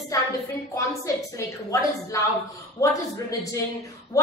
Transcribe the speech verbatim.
understand different concepts like what is love, what is religion, what